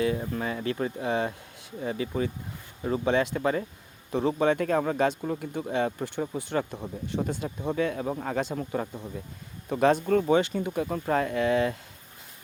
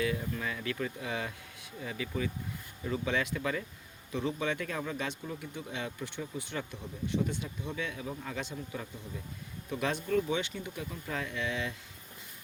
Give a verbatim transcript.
বিপরীত বিপরীত রোগবালাই আসতে পারে। তো রোগবালাই থেকে আমরা গাছগুলো কিন্তু পুষ্ট পুষ্ট রাখতে হবে, সতেজ রাখতে হবে এবং আগাছা মুক্ত রাখতে হবে। তো গাছগুলোর বয়স কিন্তু এখন প্রায়